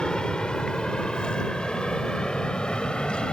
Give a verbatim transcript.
(no speech)